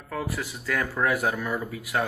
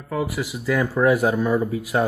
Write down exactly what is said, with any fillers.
Hi folks, this is Dan Perez out of Myrtle Beach, South